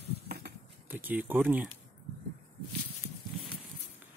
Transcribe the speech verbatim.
Такие корни.